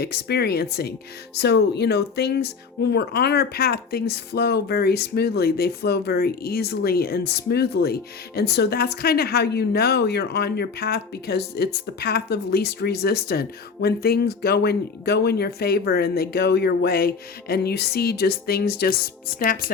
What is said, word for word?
experiencing. So, you know, things, when we're on our path, things flow very smoothly. They flow very easily and smoothly. And so that's kind of how you know you're on your path, because it's the path of least resistance. When things go in, go in your favor and they go your way, and you see just things just snap, snap,